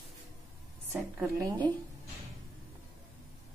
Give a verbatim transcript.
Set कर लेंगे।